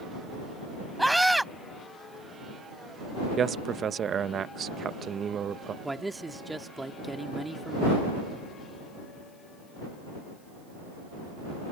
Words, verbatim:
Ah! Yes, Professor Aronnax, Captain Nemo replied. Why, this is just like getting money from home.